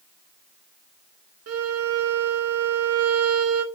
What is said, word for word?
(no speech)